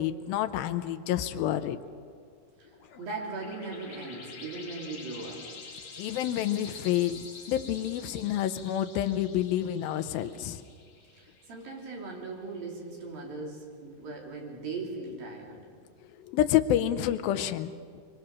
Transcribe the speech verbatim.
not angry, just worried. That worry never ends, even when we grow up. Even when we fail, they believe in us more than we believe in ourselves. Sometimes I wonder who listens to mothers wh- when they feel tired. That's a painful question.